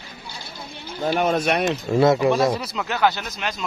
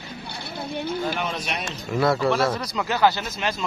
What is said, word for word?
لا لا ولا زعيم هناك ولا زعيم اسمك يا اخي عشان نسمع اسمك.